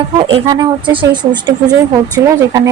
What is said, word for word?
দেখো এখানে হচ্ছে সেই ষষ্ঠী পুজোই হচ্ছিল, যেখানে